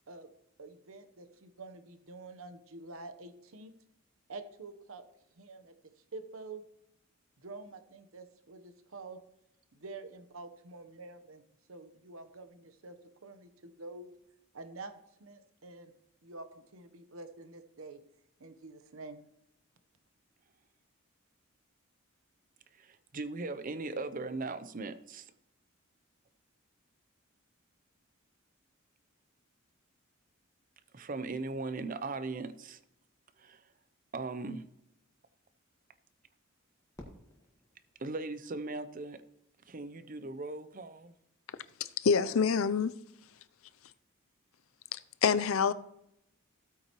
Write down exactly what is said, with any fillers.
a, a event that you're going to be doing on July eighteenth at two o'clock p m at the Hippodrome, I think that's what it's called, there in Baltimore, Maryland. So you all govern yourselves accordingly to those announcements, and you all continue to be blessed in this day. In Jesus' name. Do we have any other announcements? From anyone in the audience? Um, Lady Samantha, can you do the roll call? Yes, ma'am. And Hal.